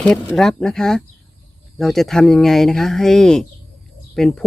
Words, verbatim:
เคล็ดลับนะคะเราจะทำยังไงนะคะให้เป็น